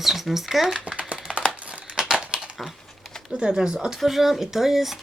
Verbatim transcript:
szesnastka. O, tutaj od razu otworzyłam i to jest